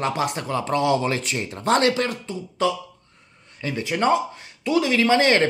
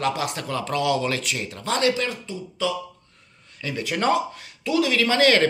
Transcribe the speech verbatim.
la pasta con la provola, eccetera. Vale per tutto. E invece no, tu devi rimanere